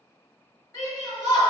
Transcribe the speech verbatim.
Leave me alone!